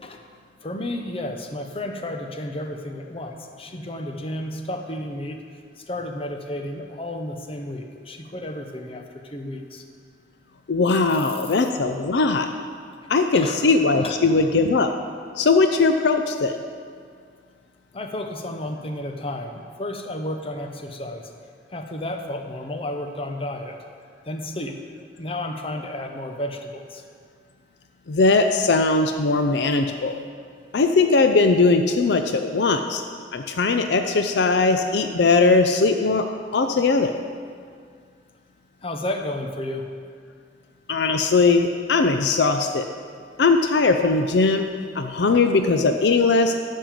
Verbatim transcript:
For me, yes, my friend tried to change everything at once. She joined a gym, stopped eating meat, started meditating, all in the same week. She quit everything after two weeks. Wow, that's a lot. I can see why she would give up. So, what's your approach then? I focus on one thing at a time. First, I worked on exercise. After that felt normal, I worked on diet. Then sleep. Now I'm trying to add more vegetables. That sounds more manageable. I think I've been doing too much at once. I'm trying to exercise, eat better, sleep more altogether. How's that going for you? Honestly, I'm exhausted. I'm tired from the gym. I'm hungry because I'm eating less.